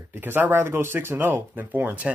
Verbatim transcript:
because I'd rather go six and oh than four and ten.